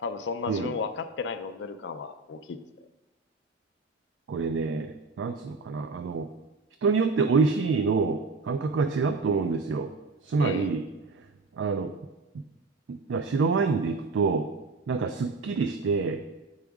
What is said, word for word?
多分そんな自分分かってないで飲んでる感は大きいですね。これね、なんつうのかな、あの、人によって美味しいの感覚が違うと思うんですよ。つまり、あの、白ワインでいくと、なんかすっきりして、